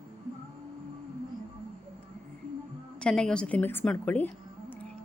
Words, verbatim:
ಚೆನ್ನಾಗಿ ಒಂದು ಸತಿ ಮಿಕ್ಸ್ ಮಾಡ್ಕೊಳ್ಳಿ.